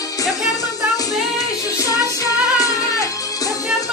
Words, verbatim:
Eu quero mandar um beijo, Xaxá.